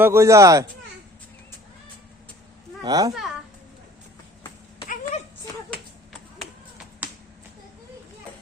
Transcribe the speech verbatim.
কই যায় হ্যাঁ